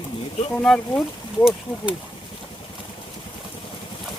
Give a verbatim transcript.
Sonarpur Bosepukur.